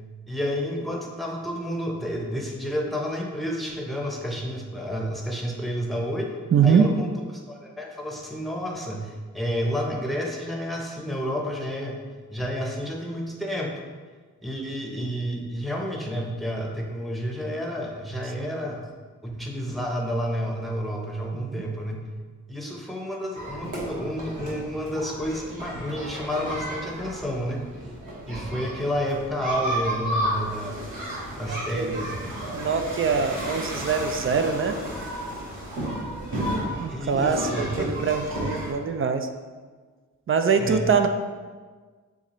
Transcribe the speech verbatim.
E aí, enquanto estava todo mundo, nesse dia estava na empresa chegando as caixinhas, as caixinhas para eles da Oi, aí ela Uhum. contou a história, né? Falou assim, nossa, é, lá na Grécia já é assim, na Europa já é, já é assim, já tem muito tempo. E, e- e realmente, né? Porque a tecnologia já era, já era utilizada lá na, na Europa já há algum tempo, né? Isso foi uma das, uma, um- uma das coisas que ma- me chamaram bastante atenção, né? E foi aquela época áurea ali, né, da- das teles, né? Nokia onze zero zero, né? Isso, Clássico, aquele branquinho, bom demais. Mas aí tu tá é,